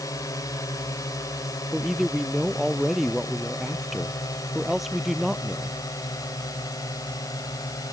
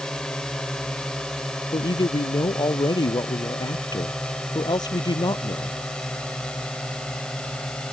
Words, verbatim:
So either we know already what we are after, or else we do not know.